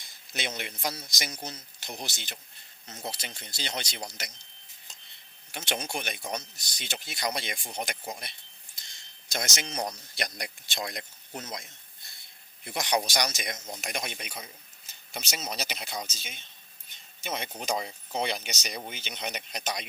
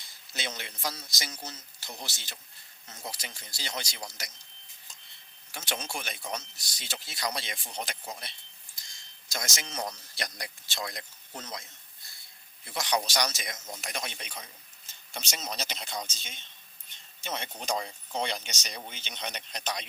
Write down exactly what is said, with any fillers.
利用聯婚升官討好士族，吳國政權先至開始穩定。咁總括嚟講，士族依靠乜嘢富可敵國呢？就係聲望、人力、財力、官位。如果後三者皇帝都可以俾佢，咁聲望一定係靠自己，因為喺古代個人嘅社會影響力係大於